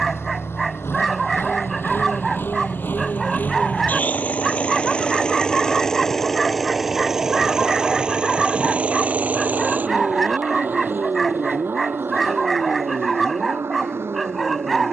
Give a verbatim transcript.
(no speech)